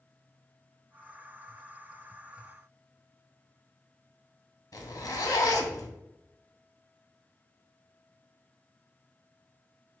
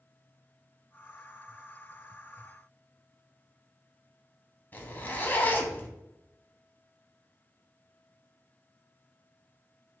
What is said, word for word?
(no speech)